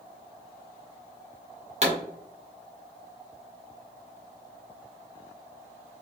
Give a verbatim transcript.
(no speech)